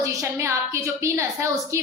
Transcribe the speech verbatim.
position में आपके जो पीनस है उसकी